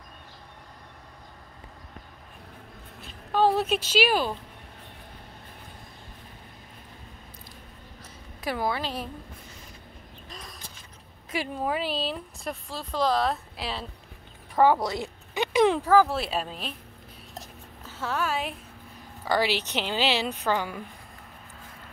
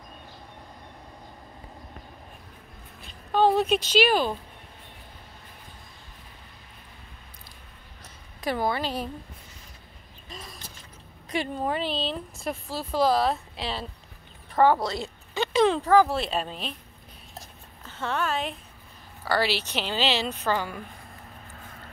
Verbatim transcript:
Oh, look at you. Good morning. Good morning. So Flufala and probably, probably Emmy. Hi. Already came in from